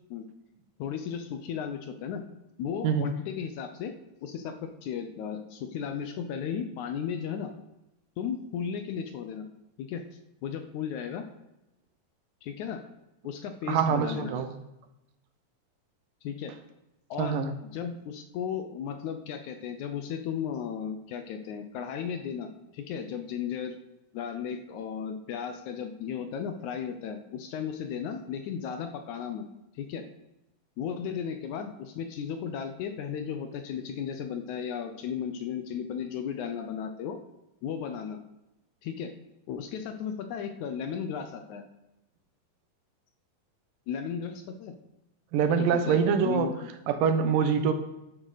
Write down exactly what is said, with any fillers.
हम्म, थोड़ी सी जो सूखी लाल मिर्च होता है ना, वो हम्म। क्वांटिटी के हिसाब से, उस हिसाब का चे- अ, सूखी लाल मिर्च को पहले ही पानी में जो है ना, तुम फूलने के लिए छोड़ देना। ठीक है, वो जब फूल जाएगा, ठीक है ना, उसका हाँ पेस्ट हाँ, मैं बना सुन लेना। रहा हूँ। ठीक है। हाँ और हाँ। जब उसको, मतलब क्या कहते हैं, जब उसे तुम अ, क्या कहते हैं, कढ़ाई में देना। ठीक है, जब जिंजर गार्लिक और प्याज का जब ये होता है ना, फ्राई होता है, उस टाइम उसे देना, लेकिन ज्यादा पकाना मत। ठीक है। वो दे देने के बाद उसमें चीजों को डाल के, पहले जो होता है चिली चिकन जैसे बनता है, या चिली मंचूरियन, चिली पनीर, जो भी डालना बनाते हो, वो बनाना। ठीक है। उसके साथ तुम्हें पता है एक लेमन ग्रास आता है। लेमन ग्रास पता है, वो लेमन जो ग्लास होता है वही ना जो नींबू। अपन मोजीटो